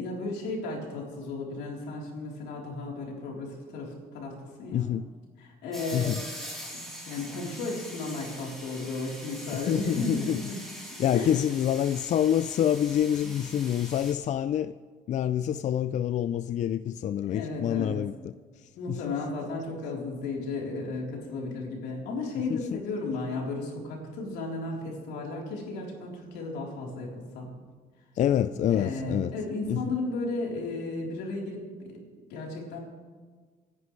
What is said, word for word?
Ya böyle şey belki tatsız olabilir. Hani sen şimdi mesela daha böyle progresif taraf, taraftasın Hı ya. hı. Hı hı. Ee, yani hani şu açısından belki tatlı oluyor. Mesela. Ya kesin zaten bir salona sığabileceğimizi düşünmüyorum. Sadece sahne neredeyse salon kadar olması gerekir sanırım. Evet, Ekipmanlar da evet. bitti. Muhtemelen zaten çok az izleyici e, katılabilir gibi. Ama şeyi de seviyorum ben ya, böyle sokakta düzenlenen festivaller keşke gerçekten Türkiye'de daha fazla yapılsa. Evet, evet, Ee, evet evet. insanların böyle e, bir araya gelip gerçekten